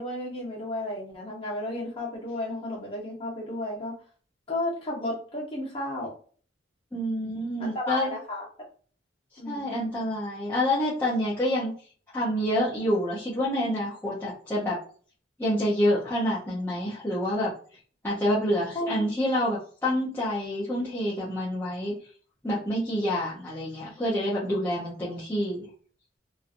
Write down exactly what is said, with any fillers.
ด้วยก็กินไปด้วยอะไรอย่างเงี้ยทำงานไปด้วยกินข้าวไปด้วยทำขนมไปด้วยกินข้าวไปด้วยก็ก็ขับรถก็กินข้าว อืมอันตแล้ราวยนะคะแบบอืใช่มอันตรายอ่ะแล้วในตอนเนี้ยก็ยังทำเยอะอยู่แล้วคิดว่าในอนาคตอะจะแบบยังจะเยอะขนาดนั้นไหมหรือว่าแบบอาจจะแบบเหลืออันที่เราแบบตั้งใจทุ่มเทกับมันไว้แบบไม่กี่อย่างอะไรเงี้ยเพื่อจะได้แบบดูแลมันเต็มที่